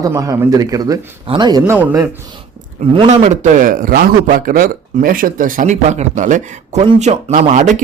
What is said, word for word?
மாதமாக அமைந்திருக்கிறது. ஆனால் என்ன ஒன்று, மூணாம் இடத்தை ராகு பார்க்குறார், மேஷத்தை சனி பார்க்கறதுனால கொஞ்சம் நாம் அடக்கி